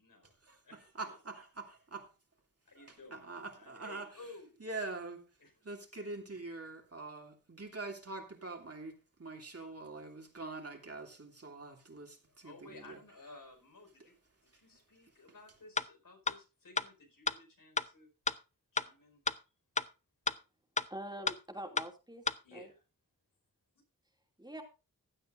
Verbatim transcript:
No. How you doing? Uh, yeah, let's get into your, uh, you guys talked about my, my show while I was gone, I guess, and so I'll have to listen to oh, the wait, I don't, uh, Mo, did you speak about this, about this figment? Did you get a chance to chime in? Um, about Mouthpiece? Yeah. Right? Yeah.